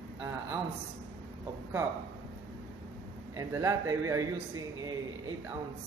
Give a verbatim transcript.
uh, ounce of cup, and the latte we are using a eight ounce